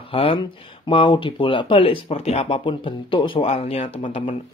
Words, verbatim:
paham, mau dibolak-balik seperti apapun bentuk soalnya teman-teman